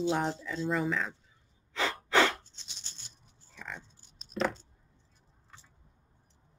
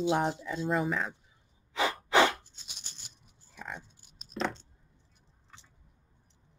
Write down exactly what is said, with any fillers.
love and romance. Okay.